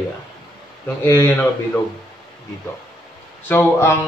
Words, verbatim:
Yung area na mabilog dito. So, ang